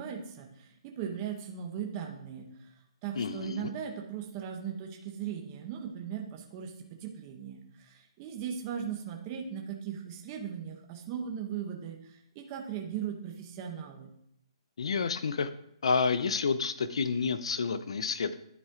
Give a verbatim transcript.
развивается, и появляются новые данные. Так что Мгм. иногда это просто разные точки зрения, ну, например, по скорости потепления. И здесь важно смотреть, на каких исследованиях основаны выводы и как реагируют профессионалы. Ясненько. А если вот в статье нет ссылок на исследования?